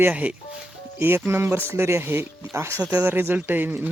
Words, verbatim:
आहे, एक number slurry आहे, असा त्याचा रिझल्ट आहे.